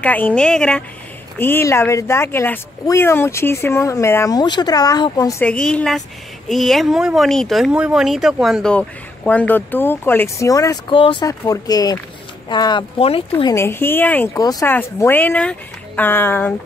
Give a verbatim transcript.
y negra, y la verdad que las cuido muchísimo, me da mucho trabajo conseguirlas y es muy bonito, es muy bonito cuando, cuando tú coleccionas cosas porque uh, pones tus energías en cosas buenas. Uh,